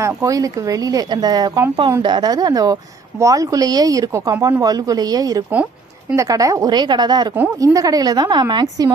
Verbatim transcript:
கோயிலுக்கு வெளியில அந்த காம்பவுண்ட், அதாவது அந்த வால்குள்ளேயே இருக்கும், காம்பவுண்ட் வால்குள்ளேயே இருக்கும் இந்த கடை. ஒரே கடை தான் இருக்கும். இந்த கடையில தான் நான் மேக்சிமம்